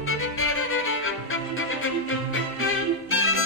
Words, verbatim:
(no speech)